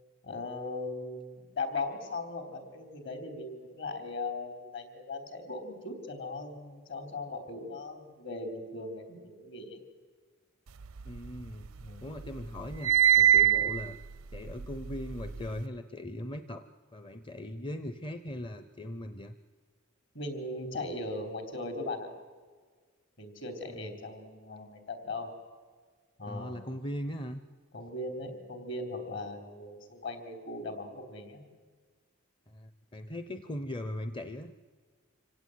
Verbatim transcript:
Ờ, đá bóng xong hoặc là cái gì đấy thì mình cũng lại ờ, dành thời gian chạy bộ một chút cho nó cho cho mọi thứ nó về bình thường này thì mình cũng nghỉ. Ừm, đúng rồi, cho mình hỏi nha, bạn chạy bộ là chạy ở công viên ngoài trời hay là chạy ở máy tập, và bạn chạy với người khác hay là chạy một mình vậy? Mình chạy ở ngoài trời thôi bạn ạ, mình chưa chạy trong ờ, máy tập đâu. Ờ, Ờ, là công viên á hả? công viên đấy, công viên hoặc là xung quanh cái khu đá bóng của mình ấy. À, bạn thấy cái khung giờ mà bạn chạy á